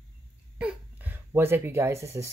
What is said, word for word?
What's up, you guys? This is